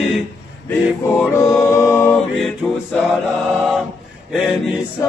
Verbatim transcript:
bikulu bitusala emisa